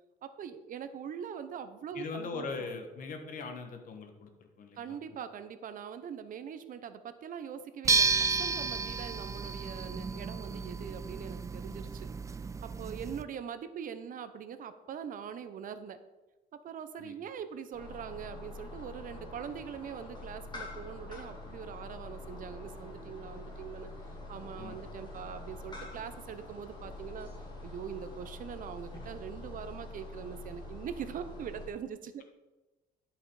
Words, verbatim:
அப்ப எனக்கு உள்ள வந்து அவ்வளவு இது வந்து ஒரு சந்தோஷம். மிகப்பெரிய ஆனந்தத்த உங்களுக்கு குடுத்திருக்கும் இல்லைங்களா? கண்டிப்பா, கண்டிப்பா. நான் வந்து இந்த மேனேஜ்மென்ட் அத பத்தியெல்லாம் யோசிக்கவே இல்ல. பசங்க மத்தியில நம்மளுடைய நெ இடம் வந்து எது அப்படின்னு எனக்கு தெரிஞ்சிருச்சு. அப்போ என்னுடைய மதிப்பு என்ன அப்படிங்கிறத அப்பதான் நானே உணர்ந்தேன். அப்புறம் சரி புரியுது. ஏன் இப்படி சொல்றாங்க அப்படின்னு சொல்லிட்டு ஒரு ரெண்டு குழந்தைகளுமே வந்து கிளாஸ்க்குள்ள போன உடனே அப்படி ஒரு ஆரவாரம் செஞ்சாங்க. மிஸ் வந்துட்டீங்களா? வந்துட்டீங்களான்னு. ஆமா ம். வந்துட்டேன்ப்பா அப்படின்னு சொல்லிட்டு கிளாஸஸ் எடுக்கும்போது பார்த்தீங்கன்னா, ஐயோ! இந்த கொஸ்டின நான் அவங்க கிட்ட ரெண்டு வாரமா கேட்கிறேன் மிஸ். எனக்கு இன்னைக்கு தான் விட தெரிஞ்சுச்சு.